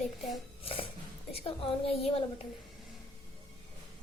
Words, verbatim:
देखते हैं इसका ऑन का ये वाला बटन है।